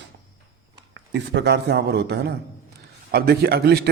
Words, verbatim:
इस प्रकार से यहाँ पर होता है ना। अब देखिए अगली स्टेप